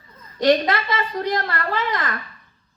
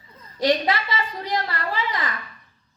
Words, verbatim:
एकदा का सूर्य मावळला